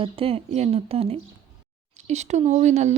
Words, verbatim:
ಎನ್ನುತ್ತಾನೆ. ಇಷ್ಟು ನೋವಿನಲ್ಲೂ